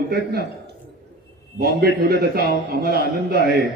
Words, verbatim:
ना बॉम्बे ठेवले त्याचा आम्हाला आनंद आहे।